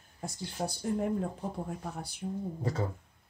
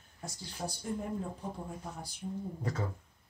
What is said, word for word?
à ce qu'ils fassent eux-mêmes leur propre réparation. Ou... D'accord.